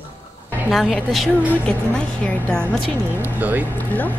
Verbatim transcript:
Now here at the shoot, getting my hair done. What's your name? Lloyd. Lloyd.